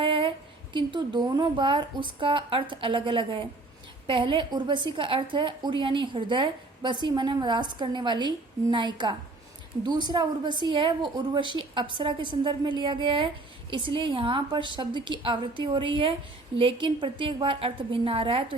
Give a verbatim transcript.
है, किंतु दोनों बार उसका अर्थ अलग अलग है। पहले उर्वशी का अर्थ है उर यानी हृदय, बसी मन में वास करने वाली नायिका। दूसरा उर्वशी है वो उर्वशी अप्सरा के संदर्भ में लिया गया है, इसलिए यहाँ पर शब्द की आवृत्ति हो रही है, लेकिन प्रत्येक बार अर्थ भिन्न आ रहा है। तो